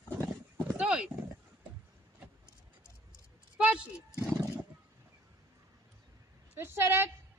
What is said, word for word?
Стой! Spocznij! Wyż szereg!